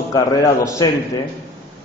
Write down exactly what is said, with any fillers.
carrera docente